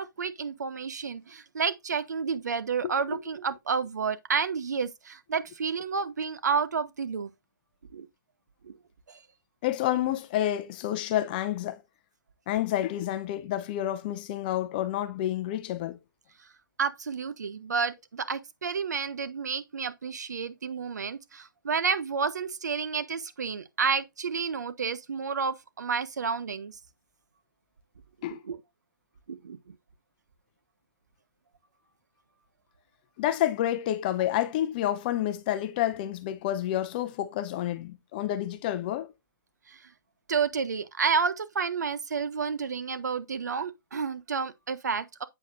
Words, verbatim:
quick information like checking the weather or looking up a word. And yes, that feeling of being out of the loop. It's almost a social anxi- anxiety, isn't it? The fear of missing out or not being reachable. Absolutely, but the experiment did make me appreciate the moments when I wasn't staring at a screen. I actually noticed more of my surroundings. That's a great takeaway. I think we often miss the little things because we are so focused on it on the digital world. Totally. I also find myself wondering about the long term effects of